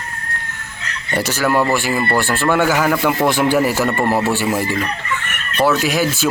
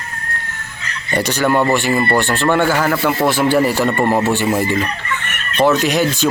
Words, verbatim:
Ito sila mga bossing yung possum. So mga naghahanap ng possum dyan, ito na po mga bossing mga idol. forty heads yung